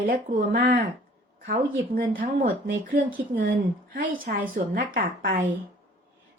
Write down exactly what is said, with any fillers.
และกลัวมากเขาหยิบเงินทั้งหมดในเครื่องคิดเงินให้ชายสวมหน้ากากไป